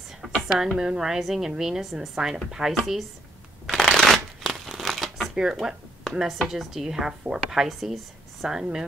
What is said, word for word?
Sun, Moon, Rising, and Venus in the sign of Pisces. Spirit, what messages do you have for Pisces? Sun, Moon,